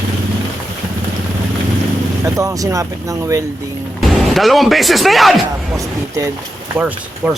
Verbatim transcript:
Ito ang sinapit ng welding. Dalawang beses na yan! Uh, post-fitted force, force